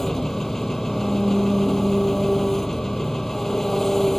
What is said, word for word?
(no speech)